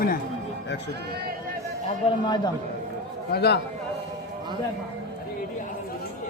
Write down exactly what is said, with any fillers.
একশো একবারে ময়দান ময়দা